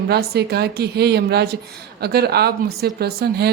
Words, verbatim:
यमराज से कहा कि हे यमराज, अगर आप मुझसे प्रसन्न हैं